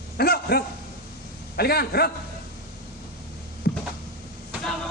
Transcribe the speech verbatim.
Tengok, gerak. Balikan, gerak.